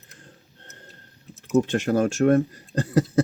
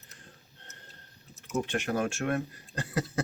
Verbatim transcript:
Kupcia się nauczyłem.